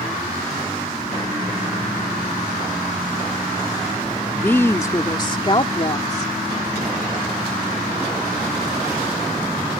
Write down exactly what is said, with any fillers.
These were their scalp loss.